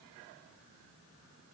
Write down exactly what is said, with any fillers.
(no speech)